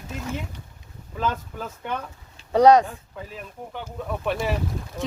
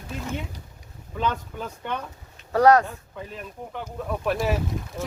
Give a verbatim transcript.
दीजिए plus plus का plus पहले अंकों का गुण और पहले